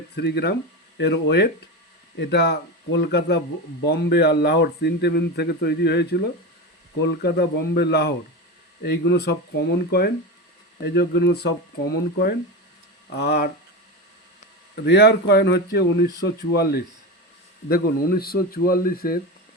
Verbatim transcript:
Three গ্রাম এর wait. এটা কলকাতা, বম্বে আর লাহোর তিনটে মিল থেকে তৈরি হয়েছিল। কলকাতা, বম্বে, লাহোর এইগুলো সব কমন কয়েন, এই যেগুলো সব কমন কয়েন। আর রেয়ার কয়েন হচ্ছে উনিশশো চুয়াল্লিশ। দেখুন উনিশশো চুয়াল্লিশের